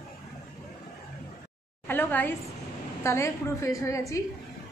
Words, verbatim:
Hello guys, তাহলে পুরো fresh হয়ে গেছি।